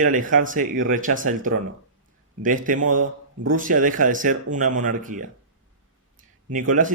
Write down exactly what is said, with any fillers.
alejarse y rechaza el trono. De este modo, Rusia deja de ser una monarquía. Nicolás